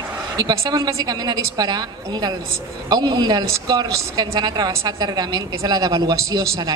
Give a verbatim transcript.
I passaven bàsicament a disparar un dels, un dels cors que ens han atravessat darrerament, que és la devaluació salarial.